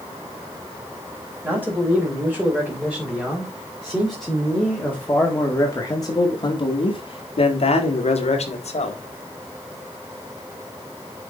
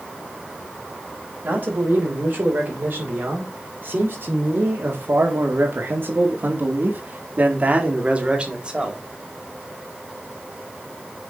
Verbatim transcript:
Not to believe in mutual recognition beyond seems to me a far more reprehensible unbelief than that in the resurrection itself.